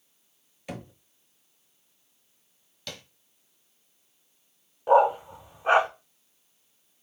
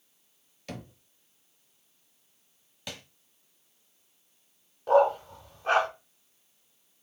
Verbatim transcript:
(no speech)